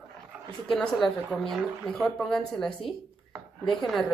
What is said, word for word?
Así que no se las recomiendo. Mejor póngansela así. Déjenla